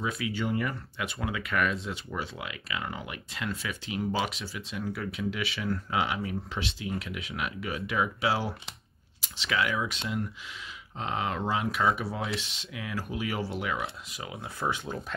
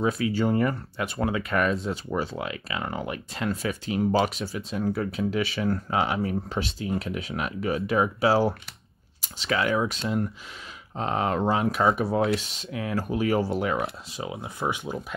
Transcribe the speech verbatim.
Griffey Junior That's one of the cards that's worth like, I don't know, like ten, fifteen bucks if it's in good condition. Uh, I mean, pristine condition, not good. Derek Bell, Scott Erickson, uh, Ron Karkovois, and Julio Valera. So in the first little pack,